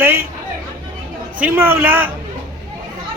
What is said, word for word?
சினிமாவில்